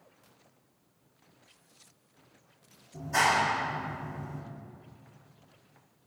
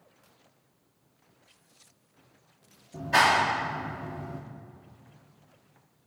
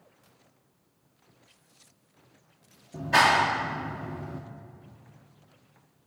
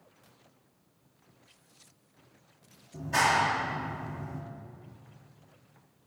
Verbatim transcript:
(no speech)